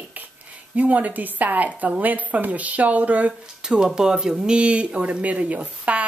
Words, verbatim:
You want to decide the length from your shoulder to above your knee or the middle of your thigh.